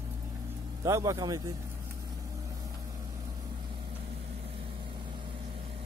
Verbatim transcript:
Tak bakalım Metin.